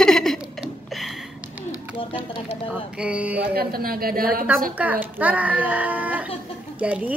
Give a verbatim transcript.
Keluarkan tenaga dalam. Oke. Keluarkan tenaga dalam. Kita buka. Tara. Jadi